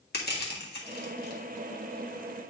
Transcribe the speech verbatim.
(no speech)